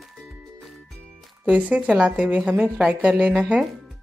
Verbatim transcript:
तो इसे चलाते हुए हमें फ्राई कर लेना है।